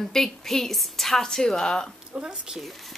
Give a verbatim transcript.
Big Pete's tattoo art. Oh, that's cute.